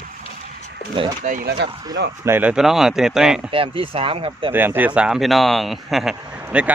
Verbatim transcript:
ได้อีกแล้วครับพี่น้องได้เลยพี่น้องเต้เต้แต้มที่สามครับแต้มที่สามพี่น้องใน